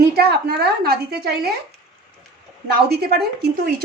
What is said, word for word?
চিনিটা আপনারা না দিতে চাইলে নাও দিতে পারেন, কিন্তু